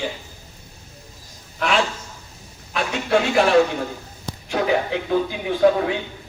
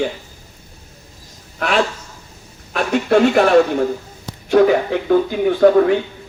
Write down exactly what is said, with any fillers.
आज अगदी कमी कालावधीमध्ये छोट्या एक दोन तीन दिवसापूर्वी